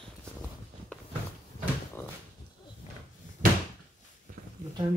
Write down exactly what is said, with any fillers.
The time